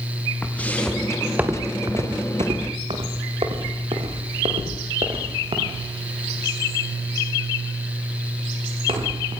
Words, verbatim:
(no speech)